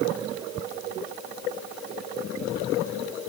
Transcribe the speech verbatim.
(no speech)